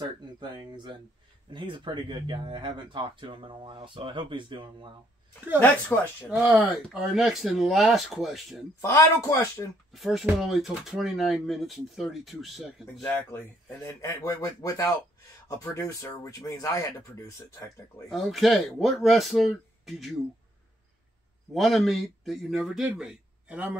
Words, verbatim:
certain things, and, and he's a pretty good guy. I haven't talked to him in a while, so I hope he's doing well. Good. Next question. All right. Our next and last question. Final question. The first one only took twenty-nine minutes and thirty-two seconds. Exactly. And then and with, without a producer, which means I had to produce it technically. Okay. What wrestler did you want to meet that you never did meet? And I'm